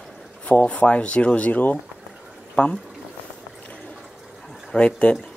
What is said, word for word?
four five zero zero pump rated